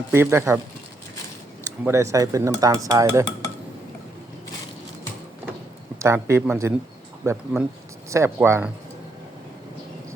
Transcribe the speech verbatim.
ปี๊บได้ครับบ่ได้ใส่เป็นน้ำตาลทรายเด้อน้ำตาลปี๊บมันถึงแบบมันแซ่บกว่า